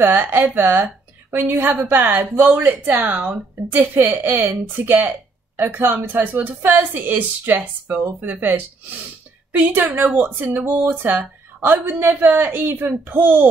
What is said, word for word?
ever, ever, when you have a bag, roll it down, dip it in to get acclimatised water. First, it is stressful for the fish, but you don't know what's in the water. I would never even pour